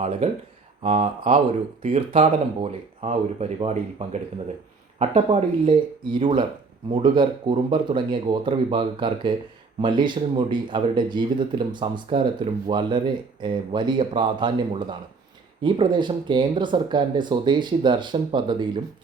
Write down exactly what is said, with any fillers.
ആളുകൾ ആ ഒരു തീർത്ഥാടനം പോലെ ആ ഒരു പരിപാടിയിൽ പങ്കെടുക്കുന്നത്. അട്ടപ്പാടിയിലെ ഇരുളർ, മുടുകർ, കുറുമ്പർ തുടങ്ങിയ ഗോത്രവിഭാഗക്കാർക്ക് മല്ലേശ്വരൻ മുടി അവരുടെ ജീവിതത്തിലും സംസ്കാരത്തിലും വളരെ വലിയ പ്രാധാന്യമുള്ളതാണ്. ഈ പ്രദേശം കേന്ദ്ര സർക്കാരിൻ്റെ സ്വദേശി ദർശൻ പദ്ധതിയിലും